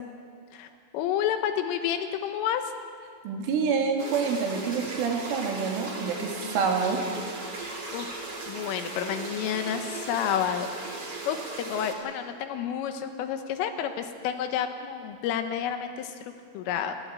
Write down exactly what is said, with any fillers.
Hola Pati, muy bien. ¿Y tú cómo vas? Bien, cuéntame, ¿tienes planes para mañana? Ya que es sábado. Uf, bueno, pero mañana sábado. Uf, tengo, va- bueno, no tengo muchas cosas que hacer, pero pues tengo ya como un plan medianamente estructurado.